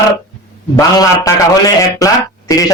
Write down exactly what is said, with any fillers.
বাংলার টাকা হলে এক লাখ তিরিশ